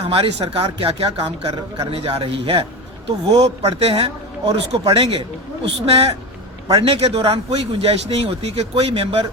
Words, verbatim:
हमारी सरकार क्या क्या काम कर करने जा रही है, तो वो पढ़ते हैं और उसको पढ़ेंगे। उसमें पढ़ने के दौरान कोई गुंजाइश नहीं होती कि कोई मेंबर